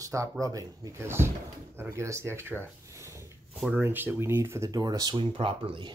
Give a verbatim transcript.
stop rubbing, because that'll get us the extra quarter inch that we need for the door to swing properly.